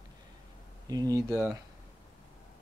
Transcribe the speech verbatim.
you need a